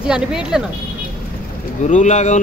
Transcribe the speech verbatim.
అనిపించట్లే నాకు గురువులాగా